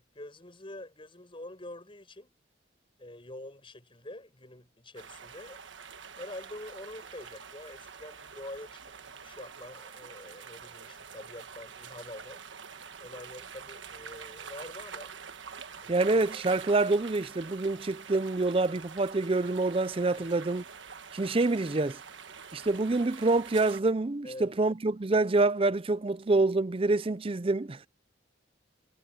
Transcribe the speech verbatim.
Gözümüzü gözümüzü onu gördüğü için e, yoğun bir şekilde günün içerisinde herhalde onu koyacak ya. Eskiden bir doğaya çıkıp bir şey yapmak, e, ne bileyim işte tabiattan ilham almak. Olayları tabii e, vardı ama. Yani evet, şarkılarda olur ya işte, bugün çıktım yola, bir papatya gördüm, oradan seni hatırladım. Şimdi şey mi diyeceğiz? İşte bugün bir prompt yazdım, işte Evet. prompt çok güzel cevap verdi, çok mutlu oldum, bir de resim çizdim.